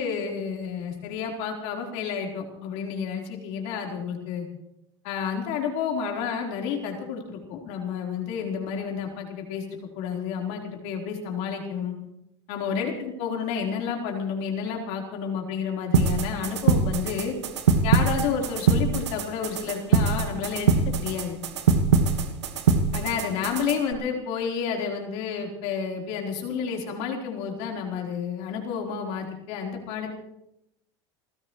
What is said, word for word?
சரியா பார்க்காம ஃபெயில் ஆயிட்டோம் அப்படின்னு நீங்க நினைச்சுக்கிட்டீங்கன்னா, அது உங்களுக்கு அ அந்த அனுபவம் ஆனா நெறைய கத்துக் குடுத்துருக்கும். நம்ம வந்து இந்த மாரி வந்து அப்பா கிட்ட பேசியிருக்க கூடாது. அம்மா கிட்ட போய் எப்படி சமாளிக்கணும்? நம்ம ஒரு இடத்துக்கு போகணும்னா என்னெல்லாம் பண்ணணும்? என்னெல்லாம் பார்க்கணும்? அப்படிங்கிற மாதிரியான அனுபவம் வந்து யாராவது ஒருத்தர் சொல்லிக் குடுத்தா கூட ஒரு சிலருக்குலாம் நம்மளால எடுத்துக்க தெரியாது. ஆனா அத நாமளே வந்து போயி அத வந்து இப்ப எப்படி அந்த சூழ்நிலைய சமாளிக்கும்போது தான் நம்ம அது அனுபவமா மாத்திக்கிட்டு அந்த பாடத்த